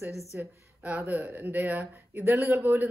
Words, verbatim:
അനുസരിച്ച് അത് എൻ്റെ ഇതളുകൾ പോലും